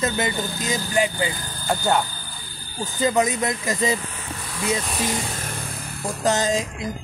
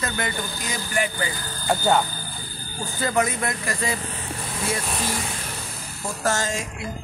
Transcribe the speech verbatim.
Belt होती है black belt. अच्छा, उससे बड़ी बेल्ट कैसे बी एस सी होता है,